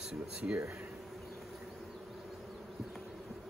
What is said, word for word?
Let's see what's here.